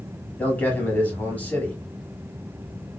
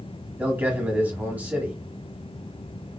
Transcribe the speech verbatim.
They'll get him at his home city.